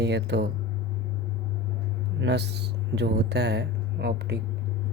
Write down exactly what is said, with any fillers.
है तो नस जो होता है ऑप्टिक